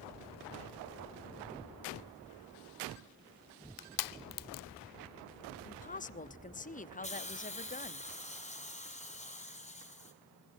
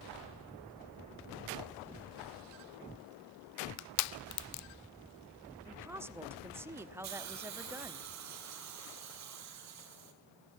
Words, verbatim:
Impossible to conceive how that was ever done.